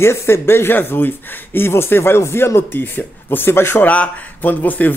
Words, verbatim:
receber Jesus. E você vai ouvir a notícia. Você vai chorar quando você